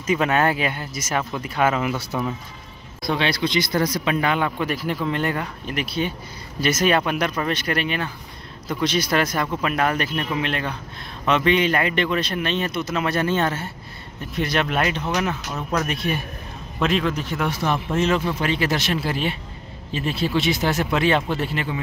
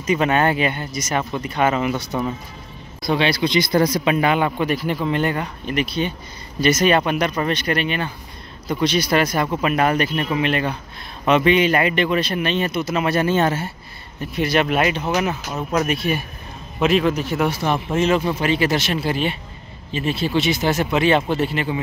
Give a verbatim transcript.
मूर्ति बनाया गया है जिसे आपको दिखा रहा हूँ दोस्तों मैं। सो गाइस कुछ इस तरह से पंडाल आपको देखने को मिलेगा। ये देखिए जैसे ही आप अंदर प्रवेश करेंगे ना तो कुछ इस तरह से आपको पंडाल देखने को मिलेगा। और अभी लाइट डेकोरेशन नहीं है तो उतना मज़ा नहीं आ रहा है, फिर जब लाइट होगा ना। और ऊपर देखिए परी को देखिए दोस्तों, आप परी लोग में परी के दर्शन करिए। ये देखिए कुछ इस तरह से परी आपको देखने को मिले।